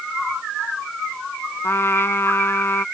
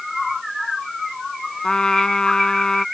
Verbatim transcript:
(no speech)